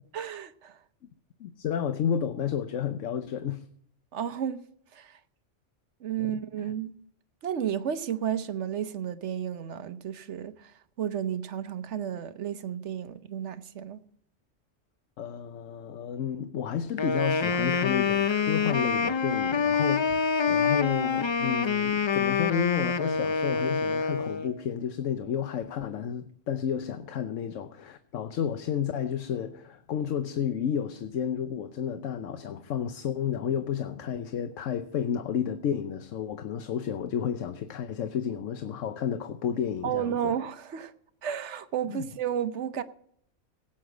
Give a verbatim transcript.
虽然我听不懂，但是我觉得很标准。哦，对，嗯，那你会喜欢什么类型的电影呢？就是或者你常常看的类型的电影有哪些呢？呃，我还是比较喜欢看那种科幻类的电影，然后，然后，嗯，怎么说呢？因为我我小时候很喜欢看恐怖片，就是那种又害怕，但是但是又想看的那种，导致我现在就是工作之余一有时间，如果我真的大脑想放松，然后又不想看一些太费脑力的电影的时候，我可能首选我就会想去看一下最近有没有什么好看的恐怖电影这 Oh 样子。no，我不行，我不敢。